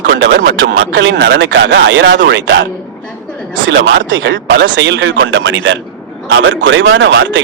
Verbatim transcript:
கொண்டவர் மற்றும் மக்களின் நலனுக்காக அயராது உழைத்தார். சில வார்த்தைகள் பல செயல்கள் கொண்ட மனிதர். அவர் குறைவான வார்த்தைகள்